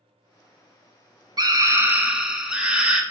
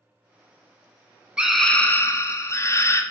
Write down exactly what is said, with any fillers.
(no speech)